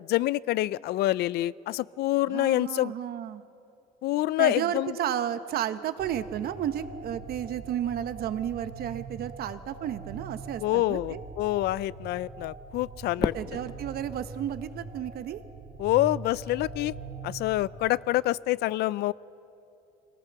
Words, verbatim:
जमिनीकडे वळलेले असं पूर्ण हां, यांचं हां. पूर्ण त्याच्यावरती एकदम चा चालता पण येतं ना, म्हणजे अ, ते जे तुम्ही म्हणालात जमिनीवरचे आहेत त्याच्यावर चालता पण येतं ना, असे हो, असतात ना ते? हो. आहेत ना, आहेत ना. खूप छान मग वाटतं. त्याच्यावरती वगैरे बसून बघितलत तुम्ही कधी? हो, बसलेलो की असं कडक-कडक असतंय चांगलं मऊ.